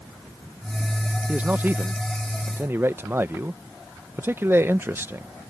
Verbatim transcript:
He is not even, at any rate to my view, particularly interesting.